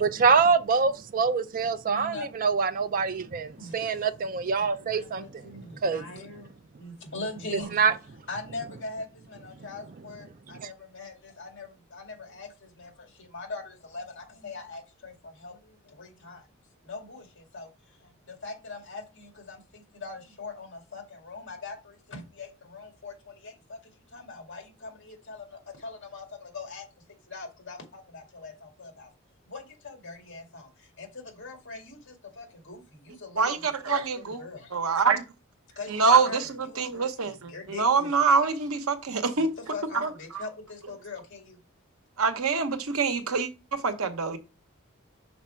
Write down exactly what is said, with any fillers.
But y'all both slow as hell, so I don't even know why nobody even saying nothing when y'all say something. Cause look, it's not. I never got had this man on child support. I never had this. I never. I never asked this man for shit. My daughter is eleven. I can say I asked Trey for help three times. No bullshit. So the fact that I'm asking you because I'm sixty dollars short on a fucking room, I got three sixty-eight the room, four twenty-eight. Fuck is you talking about? Why you coming here telling uh, telling a motherfucker to go ask for sixty dollars because I was talking about your ass on Clubhouse? Boy, get your dirty ass on. And to the girlfriend, you just a fucking goofy. You's a Why you gotta call me a goofy? I, no, this is the thing. Listen, no, I'm not. I don't even be fucking him. The fuck on, bitch. Help with this little girl, can you? I can, but you can't. You cut off like that though.